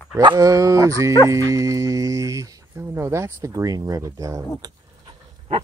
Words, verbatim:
Rosie. Oh no, that's the green ribbon dog.